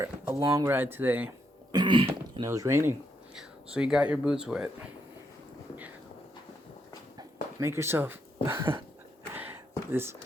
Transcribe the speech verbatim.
A long ride today, and it was raining, so you got your boots wet. Make yourself this